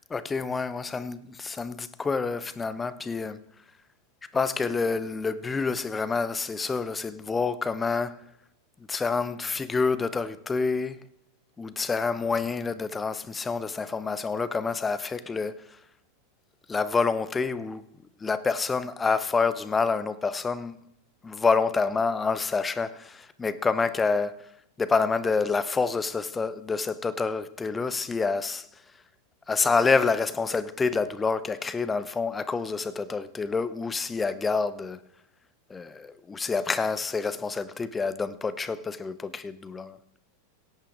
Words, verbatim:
Ok, ouais, ouais, ça me, ça me dit de quoi là, finalement. Puis euh, je pense que le, le but, là, c'est vraiment, c'est ça, là, c'est de voir comment différentes figures d'autorité ou différents moyens là, de transmission de cette information-là, comment ça affecte le, la volonté ou la personne à faire du mal à une autre personne volontairement en le sachant. Mais comment qu'elle, dépendamment de, de la force de, ce- de cette autorité-là, si elle, s- elle s'enlève la responsabilité de la douleur qu'elle crée, dans le fond, à cause de cette autorité-là, ou si elle garde, euh, ou si elle prend ses responsabilités puis elle donne pas de shot parce qu'elle veut pas créer de douleur.